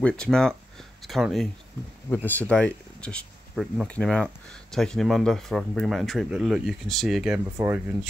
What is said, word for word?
whipped him out. He's currently with the sedate, just knocking him out, taking him under, for I can bring him out and treat. But look, you can see again before I even